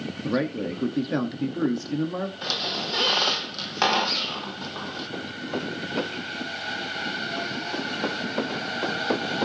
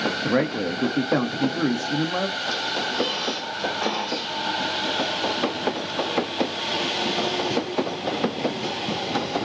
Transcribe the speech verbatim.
The right leg would be found to be bruised and enlarged.